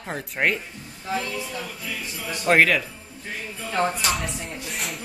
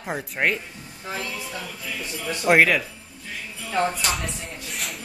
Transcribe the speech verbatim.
Parts, right? No, I used them. Oh, you did? No, it's not missing. It just